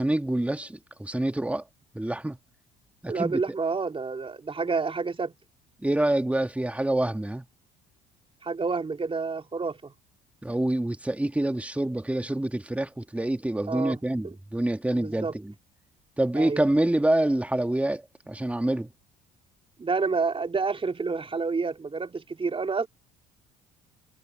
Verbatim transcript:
صينيه جلاش او صينيه رقاق باللحمه؟ لا اكيد بت... باللحمة، اه ده ده, ده حاجة حاجة ثابتة. ايه رايك بقى فيها؟ حاجه وهم ها. حاجة وهم كده خرافة. او وتسقيه كده بالشوربه كده، شوربه الفراخ، وتلاقيه تبقى في دنيا اه تاني، دنيا تاني بجد بالظبط. يعني. طب ايه، ايوه. كمل لي بقى الحلويات عشان اعمله. ده انا ما ده اخر في الحلويات، ما جربتش كتير انا.